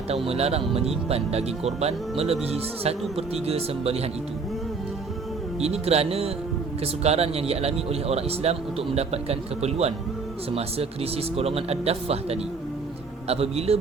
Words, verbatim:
atau melarang menyimpan daging korban melebihi satu per tiga sembelihan itu. Ini kerana kesukaran yang dialami oleh orang Islam untuk mendapatkan keperluan semasa krisis golongan Ad-Daffah tadi. Apabila